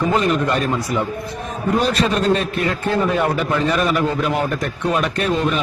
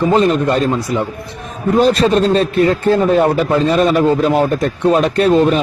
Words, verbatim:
ുമ്പോൾ നിങ്ങൾക്ക് കാര്യം മനസ്സിലാകും. ഗുരുവായൂർ ക്ഷേത്രത്തിന്റെ കിഴക്കേ നടയാവട്ടെ, പടിഞ്ഞാറേ നട ഗോപുരമാവട്ടെ, തെക്ക് വടക്കേ ഗോപുരം